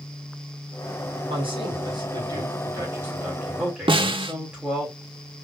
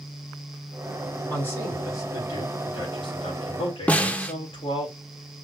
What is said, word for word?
I'm seeing this, the Duke, the Duchess, and the rotator, so twelve